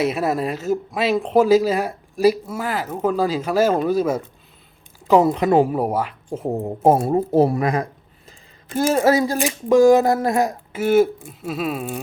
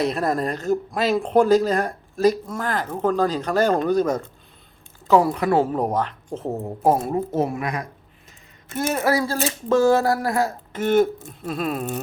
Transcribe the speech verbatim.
ขนาดไหนคือแม่งโคตรเล็กเลยฮะเล็กมากทุกคนตอนเห็นครั้งแรกผมรู้สึกแบบกล่องขนมเหรอวะโอ้โหกล่องลูกอมนะฮะคืออะไรมันจะเล็กเบอร์นั้นนะฮะคือ